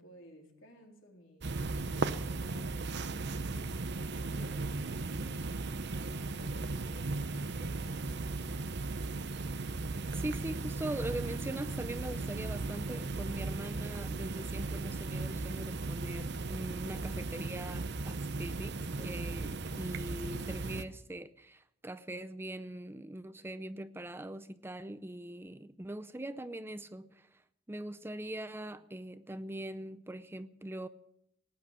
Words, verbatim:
de descanso, mi... Sí, sí, justo lo que mencionas también me gustaría bastante. Con mi hermana desde siempre hemos tenido el sueño de poner una cafetería a Starbucks eh, y servir este cafés bien, no sé, bien preparados y tal. Y me gustaría también eso. Me gustaría eh, también, por ejemplo,